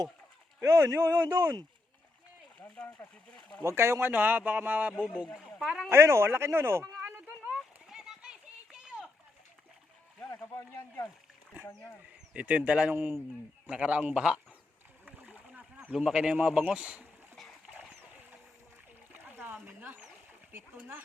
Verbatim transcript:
Yun, yun, yun, doon. Huwag kayong ano ha, baka mabubog. Ayun o, laki nun o. Mga ano doon o. Yan, nakabaon yan dyan. Ito yung dala nung nakaraang baha. Lumaki na yung mga bangos. Dami na. Pito na.